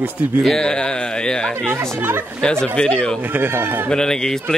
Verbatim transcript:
Yeah, yeah, he has, he has a video. Yeah. But I think he's playing.